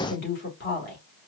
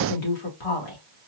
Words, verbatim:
to do for Polly.